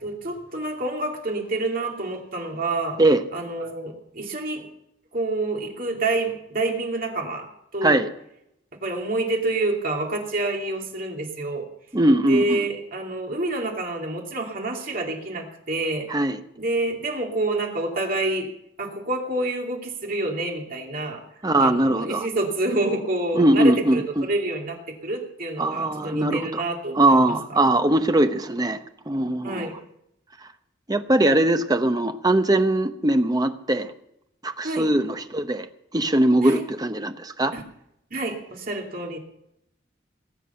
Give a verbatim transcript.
ちょっとなんか音楽と似てるなと思ったのが、ええ、あの一緒にこう行くダイ、ダイビング仲間と、はい、やっぱり思い出というか分かち合いをするんですよ。うんうんうん、であの海の中なのでもちろん話ができなくて、はい、で, でもこうなんかお互いあここはこういう動きするよねみたいなあなるほど意思疎通をこう、うんうんうんうん、慣れてくると取れるようになってくるっていうのがちょっと似てるなと思いました。ああ面白いですね。うん、はい、やっぱりあれですかその安全面もあって複数の人で一緒に潜るっていう感じなんですか？はい、はい、おっしゃる通り。